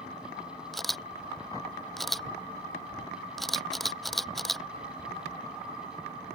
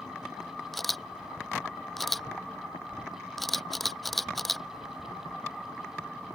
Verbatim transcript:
(no speech)